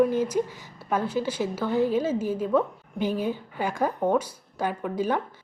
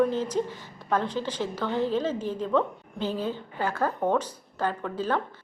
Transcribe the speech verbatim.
নিয়েছি। পালং শাকটা সেদ্ধ হয়ে গেলে দিয়ে দেব ভেঙে রাখা ওটস, তারপর দিলাম